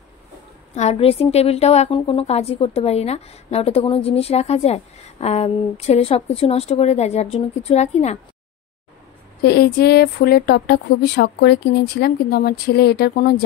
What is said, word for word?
আর dressing টেবিলটাও এখন কোনো কাজই করতে পারি না, না ওটাতে কোনো জিনিস রাখা যায়, ছেলে সব কিছু নষ্ট করে দেয়, যার জন্য কিছু রাখি না। তো এই যে ফুলের টবটা খুবই শখ করে কিনেছিলাম, কিন্তু আমার ছেলে এটার কোনো